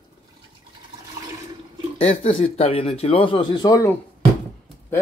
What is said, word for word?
Este sí está bien enchiloso, así solo.